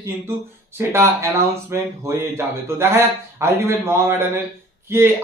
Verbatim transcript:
কিন্তু সেটা অ্যানাউন্সমেন্ট হয়ে যাবে। তো দেখা যাক আলটিমেট মহামেডানের কে